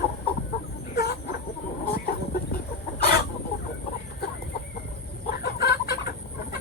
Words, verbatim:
(no speech)